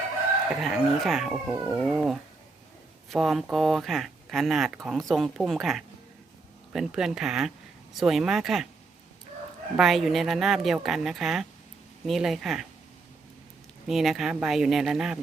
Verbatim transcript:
กระถางนี้ค่ะโอ้โหฟอร์มกอค่ะขนาดของทรงพุ่มค่ะเพื่อนๆขาสวยมากค่ะใบอยู่ในระนาบเดียวกันนะคะนี่เลยค่ะนี่นะคะใบอยู่ในระนาบ